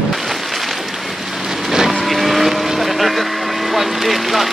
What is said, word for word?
One day lunch.